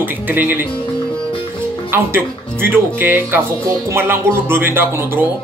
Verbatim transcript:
ke kelengeli an te video ke ka fo ko kuma langolo do be nda kono dro